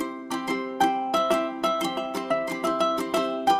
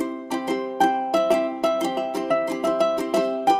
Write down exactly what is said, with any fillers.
(no speech)